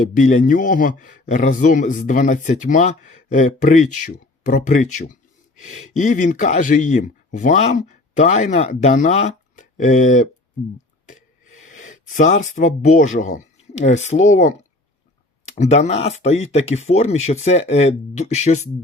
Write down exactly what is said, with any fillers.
біля нього разом з дванадцятьма притчу, про притчу. І він каже їм: вам тайна дана е, Царства Божого. Слово «дана» стоїть в такій формі, що це е, щось